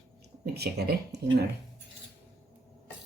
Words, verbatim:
ವೀಕ್ಷಕರೇ ಇಲ್ಲಿ ನೋಡಿ